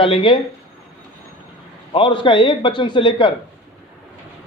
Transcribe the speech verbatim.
डालेंगे और उसका एक वचन से लेकर